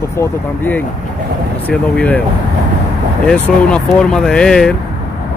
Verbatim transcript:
Fotos también, haciendo videos. Eso es una forma de él